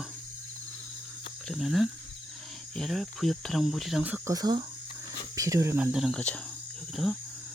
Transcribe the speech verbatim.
그러면은 얘를 부엽토랑 물이랑 섞어서 비료를 만드는 거죠. 여기도